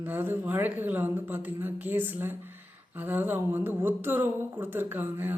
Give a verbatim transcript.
அதாவது வழக்குகளை வந்து பார்த்திங்கன்னா கேஸில் அதாவது அவங்க வந்து ஒத்துறவு கொடுத்துருக்காங்க.